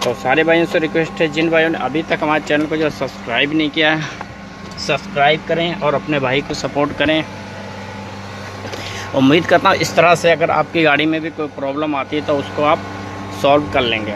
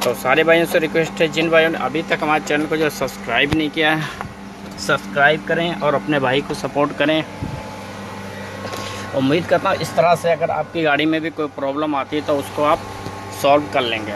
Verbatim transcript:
तो सारे भाइयों से रिक्वेस्ट है, जिन भाइयों ने अभी तक हमारे चैनल को जो सब्सक्राइब नहीं किया है, सब्सक्राइब करें और अपने भाई को सपोर्ट करें। उम्मीद करता हूँ इस तरह से अगर आपकी गाड़ी में भी कोई प्रॉब्लम आती है तो उसको आप सॉल्व कर लेंगे।